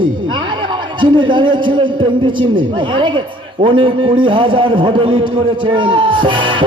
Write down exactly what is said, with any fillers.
যিনি দাঁড়িয়েছিলেন টেঙ্গি চিহ্নে উনি কুড়ি হাজার ভোটে লিড করেছেন।